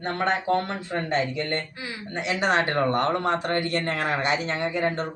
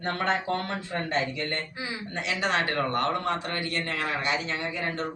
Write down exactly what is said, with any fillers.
നമ്മുടെ common friend ആയിരിക്കും അല്ലേ, എന്റെ നാട്ടിലുള്ള അവള് മാത്രമായിരിക്കും എന്നെ അങ്ങനെ. കാര്യം ഞങ്ങൾക്ക് രണ്ടുപേർക്കും